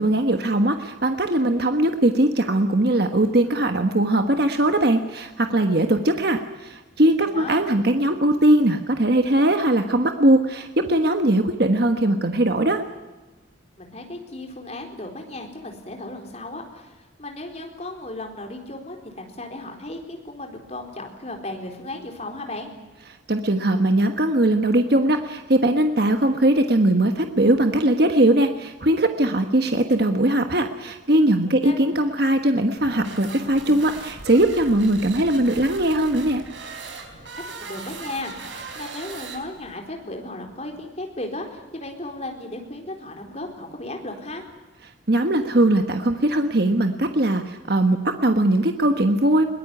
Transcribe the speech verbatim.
phương án dự phòng á, bằng cách là mình thống nhất tiêu chí chọn cũng như là ưu tiên các hoạt động phù hợp với đa số đó bạn, hoặc là dễ tổ chức ha. Chia các phương án thành các nhóm ưu tiên nè, có thể thay thế hay là không bắt buộc, giúp cho nhóm dễ quyết định hơn khi mà cần thay đổi đó. Mình thấy cái chia phương án được á nha, chắc mình sẽ thử lần sau á. Mà nếu nhóm có người lần đầu đi chung á, thì làm sao để họ thấy ý kiến của mình được tôn trọng khi mà bàn về phương án dự phòng hả bạn? Trong trường hợp mà nhóm có người lần đầu đi chung đó, thì bạn nên tạo không khí để cho người mới phát biểu bằng cách là giới thiệu nè, khuyến khích cho họ chia sẻ từ đầu buổi họp ha. Ghi nhận cái ý kiến công khai trên bảng pha hoặc là cái file chung á, sẽ giúp cho mọi người cảm thấy là mình được lắng nghe hơn nữa nè. Được đó nha. Mà nếu người mới ngại phát biểu hoặc là có ý kiến khác biệt á, thì bạn thường làm gì để khuyến khích họ đóng góp, họ có bị áp lực ha? Nhóm là thường là tạo không khí thân thiện bằng cách là uh, bắt đầu bằng những cái câu chuyện vui